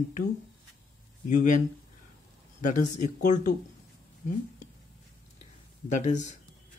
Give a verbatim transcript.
into un, that is equal to hmm, that is